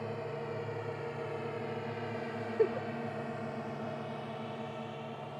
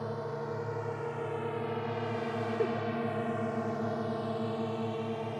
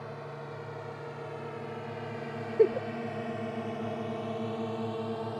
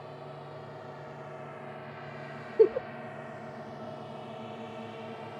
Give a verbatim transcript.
(no speech)